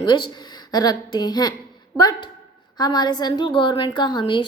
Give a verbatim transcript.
Language रखते हैं। But हमारे सेंट्रल गवर्नमेंट का हमेशा